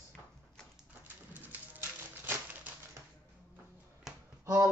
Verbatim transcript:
好。